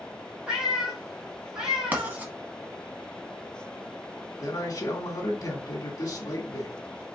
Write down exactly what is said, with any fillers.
Then I shall not attempt it at this late day.